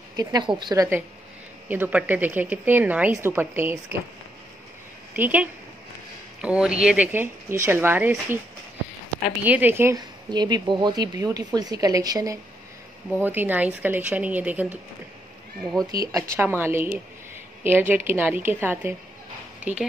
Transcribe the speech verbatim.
कितने खूबसूरत है ये दुपट्टे, देखें कितने नाइस दुपट्टे हैं इसके, ठीक है। और ये देखें ये शलवार है इसकी। अब ये देखें ये भी बहुत ही ब्यूटीफुल सी कलेक्शन है, बहुत ही नाइस कलेक्शन है। ये देखें बहुत ही अच्छा माल है, ये एयर जेट किनारी के साथ है, ठीक है।